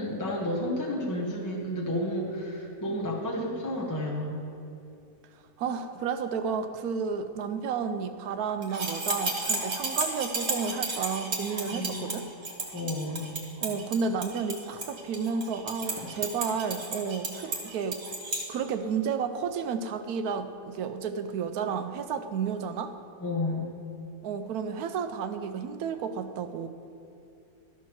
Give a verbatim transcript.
나는 너 선택은 존중해. 근데 너무, 너무 나까지 속상하다, 야. 아, 그래서 내가 그 남편이 바라는 여자한테 상감녀 소송을 할까 고민을 했었거든? 어, 어, 근데 남편이 싹싹 빌면서, 아, 제발, 어, 크게, 그렇게 문제가 커지면 자기랑, 이게 어쨌든 그 여자랑 회사 동료잖아? 어. 어, 그러면 회사 다니기가 힘들 것 같다고.